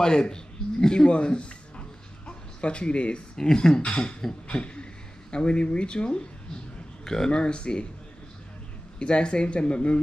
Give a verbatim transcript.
He was for three days. And when he reached home, God. Mercy. It's like saying to me,